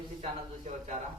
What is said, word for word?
Channel చూసి వచ్చారా?